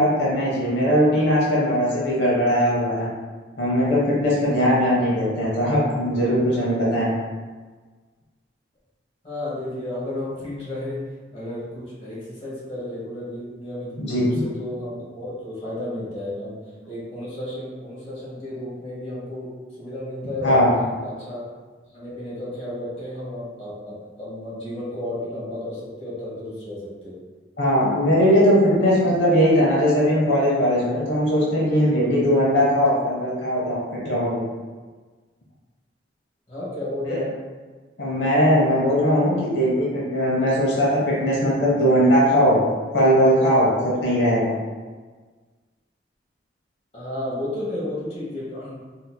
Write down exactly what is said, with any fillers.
बात करना ही चाहिए। मेरा रूटीन आजकल वैसे भी गड़बड़ाया हुआ है। हम मतलब फ़िटनेस में ध्यान-व्यान नहीं देते हैं, तो आप ज़रूर कुछ हमें बताएँ। हाँ, देखिए अगर हम फिट रहे, अगर कुछ एक्सरसाइज़ करें रेगुलरली नियमित जी, रूप से तो हमें बहुत फ़ायदा मिलता है। हम एक अनुशासन अनुशासन के रूप में भी हमको सुविधा मिलता है और हाँ, अच्छा खाने-पीने का ख़्याल रख के हम अप अप अप अपना जीवन को और भी लंबा कर सकते हैं और तंदुरुस्त रह सकते हैं। हाँ, मेरे लिए तो फ़िटनेस मतलब यही था ना, जैसे अभी हम कॉलेज-वॉलेज में हैं, तो हम सोचते हैं कि डेली दो अंडा खाओ, फल वल खाओ, तो आप फिट रहोगे। हाँ, क्या बोल रहे हैं आप? अ, मैं मैं बोल रहा हूँ कि डेली अ, मैं सोचता था फ़िटनेस मतलब दो अंडा खाओ, फल-वल खाओ, सब सही रहेगा। हाँ, वो तो है, वो तो ठीक है।